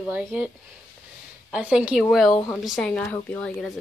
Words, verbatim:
Like it? I think you will. I'm just saying I hope you like it as a